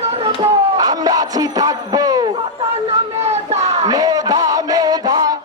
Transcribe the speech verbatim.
আমরা আছি থাকবো মেধা মেধা